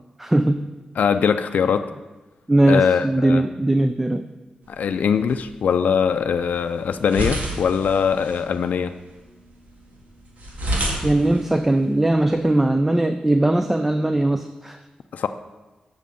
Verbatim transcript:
ادي لك اختيارات. ماشي، اديني آه، اديني اختيارات. الانجليش ولا آه، اسبانية ولا آه، المانية؟ يعني النمسا كان ليها مشاكل مع ألمانيا، يبقى مثلا ألمانيا مثلا. صح.